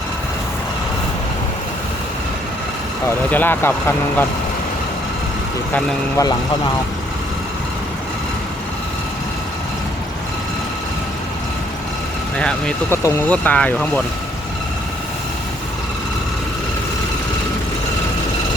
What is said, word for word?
เดี๋ยวจะลากกลับคันนึงก่อนอีกคันนึงวันหลังเข้ามาเอานะฮะมีตุ๊กตงตุ๊กตาอยู่ข้างบน